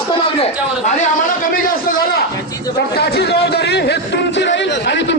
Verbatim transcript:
आणि आम्हाला कमी जास्त झाला तर त्याची जबाबदारी हे तुमची राहील आणि